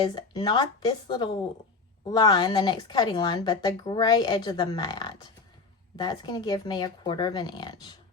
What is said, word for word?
is not this little line, the next cutting line, but the gray edge of the mat. That's going to give me a quarter of an inch.